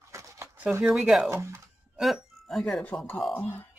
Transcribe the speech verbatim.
So here we go. Oh, I got a phone call.